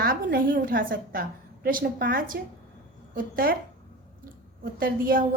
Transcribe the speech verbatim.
लाभ नहीं उठा सकता। प्रश्न पाँच उत्तर उत्तर दिया हुआ